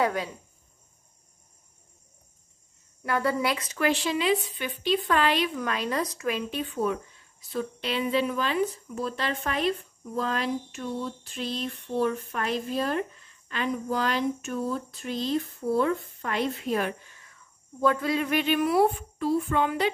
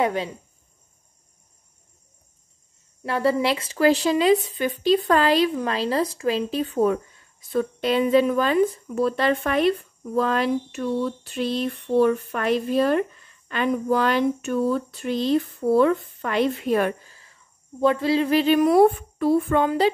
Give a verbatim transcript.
seven. Now the next question is fifty-five minus twenty-four. So tens and ones both are five. one, two, three, four, five here, and one, two, three, four, five here. What will we remove? two from the